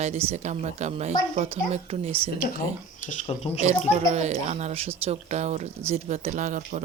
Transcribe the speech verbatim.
দিছে কামড়া কামড়াই প্রথমে একটু নিচে মুখে, এরপরে আনারসের চোখটা ওর জিহ্বাতে লাগার পর